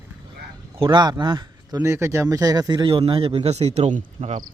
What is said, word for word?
โคราชนะตัวนี้ก็จะไม่ใช่คัสซีรถยนต์นะจะเป็นคัสซีตรงนะครับ